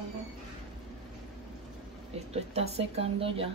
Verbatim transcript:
Esto está secando ya.